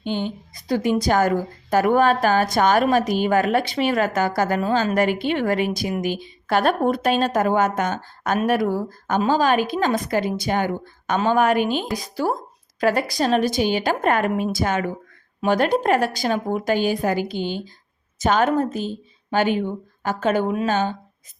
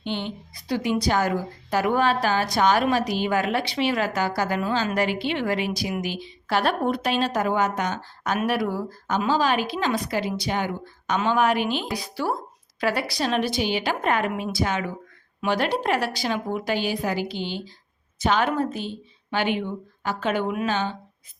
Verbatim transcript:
స్తుతించారు. తరువాత చారుమతి వరలక్ష్మి వ్రత కథను అందరికీ వివరించింది. కథ పూర్తయిన తరువాత అందరూ అమ్మవారికి నమస్కరించారు. అమ్మవారిని ఇస్తూ ప్రదక్షిణలు చేయటం ప్రారంభించాడు. మొదటి ప్రదక్షిణ పూర్తయ్యేసరికి చారుమతి మరియు అక్కడ ఉన్న